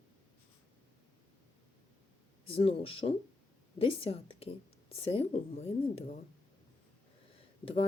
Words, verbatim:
Зношу десятки. Це у мене два.